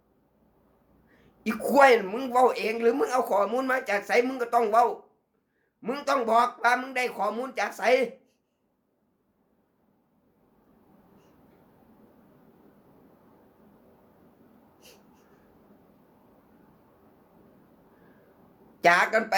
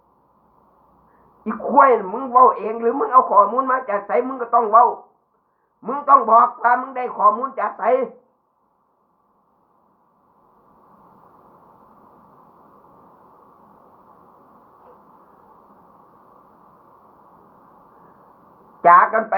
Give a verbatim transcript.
อีควายมึงเว้าเองหรือมึงเอาข้อมูลมาจากไสมึงก็ต้องเว้ามึงต้องบอกว่ามึงได้ข้อมูลจากไสจากกันไป